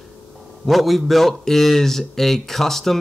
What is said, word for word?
What we've built is a custom